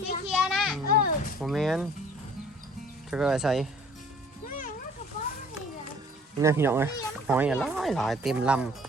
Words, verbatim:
สีเขียวนะเออโมเมนต์จะก็ใส่นี่นะพี่น้องเลยหอยหลายหลายเต็มล